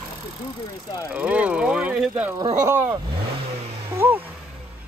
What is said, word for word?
That's the cougar inside. Oh. Yeah, roar, hit that roar. Woo.